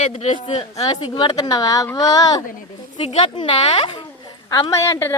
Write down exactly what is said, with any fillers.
Dress సిగ్గుపడుతున్నావా? అవ్వో సిగ్గుతున్నా అమ్మాయి అంటారు.